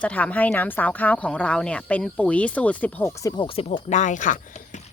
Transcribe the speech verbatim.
จะทำให้น้ำซาวข้าวของเราเนี่ยเป็นปุ๋ยสูตรสิบหก สิบหก สิบหกได้ค่ะ